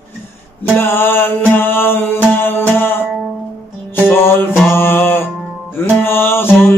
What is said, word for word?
La la la la, sol fa, la sol.